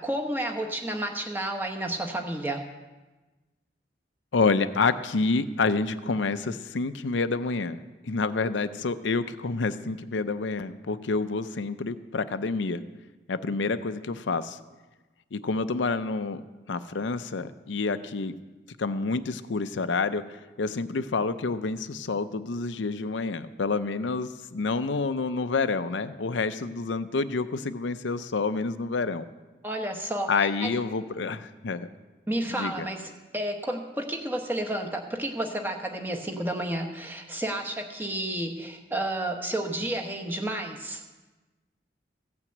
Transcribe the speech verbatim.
Como é a rotina matinal aí na sua família? Olha, aqui a gente começa cinco e meia da manhã e na verdade sou eu que começo cinco e meia da manhã, porque eu vou sempre pra academia, é a primeira coisa que eu faço. E como eu tô morando no na França e aqui fica muito escuro esse horário, eu sempre falo que eu venço o sol todos os dias de manhã, pelo menos não no no no verão, né, o resto dos anos todinho eu consigo vencer o sol, menos no verão. Olha só, Aí eu vou pra é, me fala, diga. mas, eh, com por que que você levanta por que que você vai à academia às cinco da manhã? Você acha que, hã, seu dia rende mais?